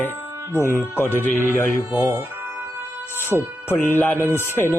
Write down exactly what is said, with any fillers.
눈꼬리를 열고 숲을 나는 새는